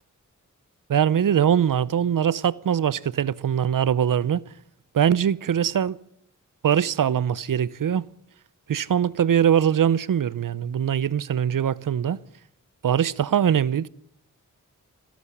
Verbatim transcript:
Vermedi de onlar da onlara satmaz başka telefonlarını, arabalarını. Bence küresel barış sağlanması gerekiyor. Düşmanlıkla bir yere varılacağını düşünmüyorum yani. Bundan yirmi sene önceye baktığımda barış daha önemliydi.